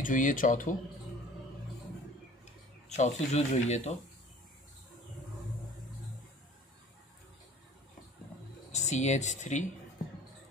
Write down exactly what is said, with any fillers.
જોઈએ ચોથું ચોથું જો જોઈએ તો C H three